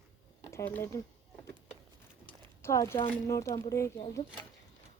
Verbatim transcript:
Terledim. Ta caminin oradan buraya geldim.